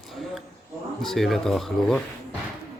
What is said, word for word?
Seyret ahırı var.